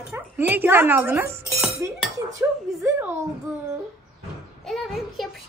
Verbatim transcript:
Niye iki ya, tane aldınız? Benimki çok güzel oldu. Ela benimki yapıştı.